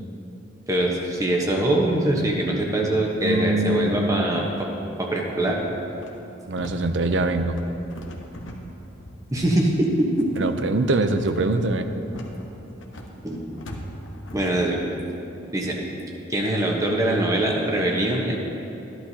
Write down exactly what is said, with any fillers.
Pero si eso es obvio, eso sí, que no sepa eso, que se vuelva para pa, pa pa preescolar. Bueno, socio, entonces ya vengo. Pero pregúnteme, socio, pregúnteme. Bueno, dice, ¿quién es el autor de la novela Rebelión